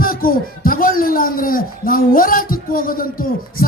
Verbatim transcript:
ತಗೊಳ್ಳಿಲ್ಲ ಅಂದ್ರೆ ನಾವು ಹೋರಾಟಕ್ಕೆ ಹೋಗೋದಂತೂ